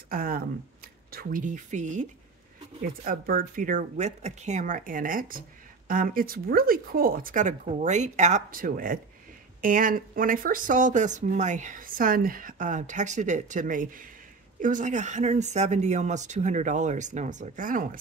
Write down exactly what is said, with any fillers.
um, Tweety feed. It's a bird feeder with a camera in it. Um, it's really cool. It's got a great app to it. And when I first saw this, my son uh, texted it to me. It was like one hundred seventy dollars, almost two hundred dollars. And I was like, I don't want to